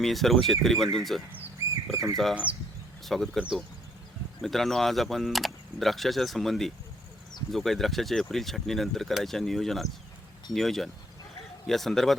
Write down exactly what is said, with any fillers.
मी सर्व शेतकरी बंधूंचं प्रथमचा स्वागत करतो. मित्रांनो, आज आपण द्राक्षाच्या संबंधी जो काही द्राक्षाच्या एप्रिल छाटणीनंतर करायच्या नियोजनात नियोजन या संदर्भात